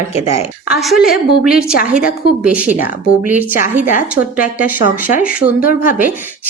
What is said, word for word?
দেয়। আসলে বুবলির চাহিদা খুব বেশি না, বুবলির চাহিদা ছোট্ট একটা সংসার সুন্দরভাবে